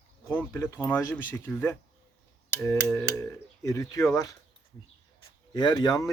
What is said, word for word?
komple tonajlı bir şekilde e, eritiyorlar. Eğer yanlış